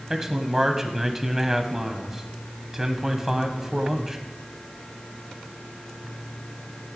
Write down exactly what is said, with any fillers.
Excellent march of nineteen and a half miles. ten point five before lunch.